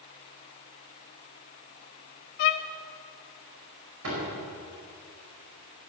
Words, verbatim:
(no speech)